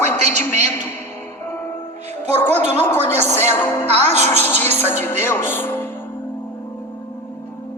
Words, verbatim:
o entendimento. Porquanto não conhecendo a justiça de Deus,